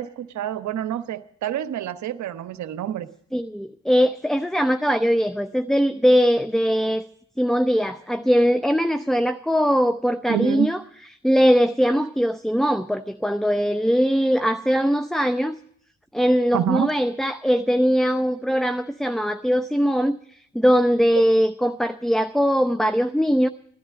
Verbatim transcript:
he escuchado. Bueno, no sé, tal vez me la sé, pero no me sé el nombre. Sí, eh, eso se llama Caballo Viejo. Este es del, de, de Simón Díaz. Aquí en, en Venezuela, co- por Ujú. cariño, le decíamos tío Simón, porque cuando él, hace unos años, en los Ajá. noventa él tenía un programa que se llamaba Tío Simón, donde compartía con varios niños